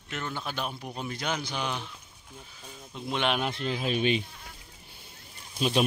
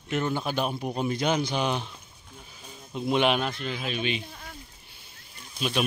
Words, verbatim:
Pero nakadaan po kami dyan sa magmula National Highway. Madam